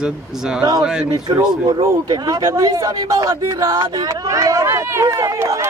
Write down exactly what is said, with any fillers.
Za, za zajednicu i sve. Ruke, nikad nisam imala di raditi.